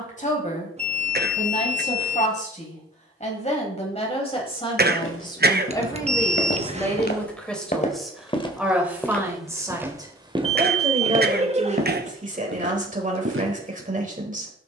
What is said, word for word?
October, the nights are frosty, and then the meadows at sunrise, when every leaf is laden with crystals, are a fine sight. What do you know what a kiwi is? He said in answer to one of Frank's explanations.